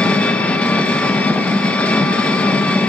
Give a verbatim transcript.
(no speech)